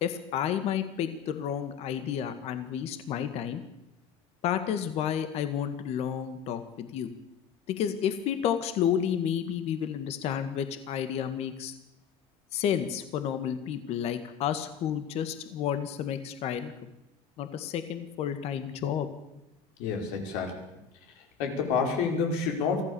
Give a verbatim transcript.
if I might pick the wrong idea and waste my time. That is why I want a long talk with you. Because if we talk slowly, maybe we will understand which idea makes sense for normal people like us who just want some extra income, not a second full time job. Yes, exactly. Like the partial income should not